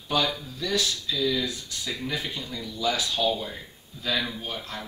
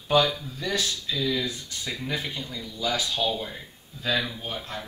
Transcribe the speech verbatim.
but this is significantly less hallway than what I